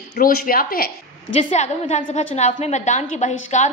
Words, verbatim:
रोष व्याप्त है, जिससे आगामी विधानसभा चुनाव में मतदान के बहिष्कार